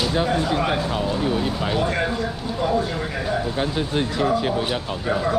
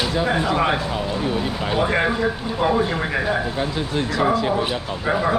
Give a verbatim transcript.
这样不一定太吵哦，因为我一百五，我干脆自己切切回家烤就好。